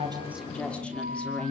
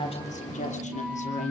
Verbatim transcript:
Suggestions or